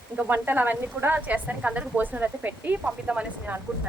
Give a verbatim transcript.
ఇంకా వంటలు అవన్నీ కూడా చేస్తానికి అందరికి భోజనాలు అయితే పెట్టి పంపిద్దాం అనేసి నేను అనుకుంటున్నాను.